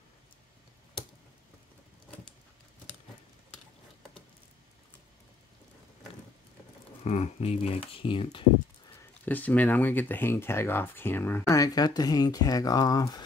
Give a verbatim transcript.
Oh, maybe I can't. Just a minute, I'm going to get the hang tag off camera. Alright, got the hang tag off.